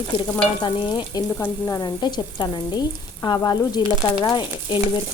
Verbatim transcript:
తిరగమాత అని ఎందుకు అంటున్నానంటే చెప్తానండి. ఆవాలు, జీలకర్ర, ఎండుమిరపకాయ